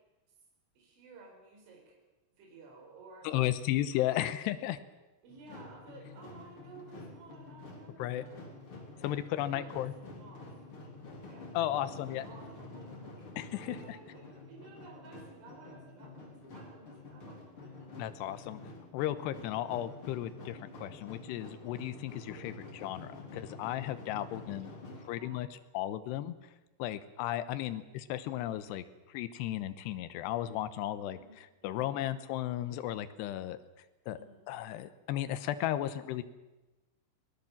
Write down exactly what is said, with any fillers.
hear a music video or The O-S-Ts, yeah. yeah, I'll be like, "Oh, I know this one, um" Right. Somebody put on Nightcore. Oh, awesome, yeah. "You know that last that one is that one is that one is that one." That's awesome. Real quick then, I'll I'll go to a different question, which is, what do you think is your favorite genre? 'Cause I have dabbled in pretty much all of them. Like, I I mean, especially when I was, like, preteen and teenager, I was watching all the, like, the romance ones or, like, the the, uh I mean, Isekai wasn't really